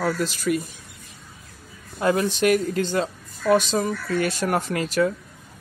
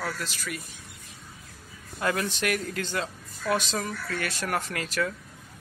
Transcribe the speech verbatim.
of this tree. I will say it is an awesome creation of nature.